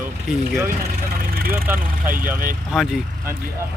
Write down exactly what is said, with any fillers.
ਠੀਕ ਹੈ, ਕੋਈ ਨਵੀਂ ਤੋਂ ਨਵੀਂ ਵੀਡੀਓ ਤੁਹਾਨੂੰ ਦਿਖਾਈ ਜਾਵੇ। ਹਾਂਜੀ ਹਾਂਜੀ।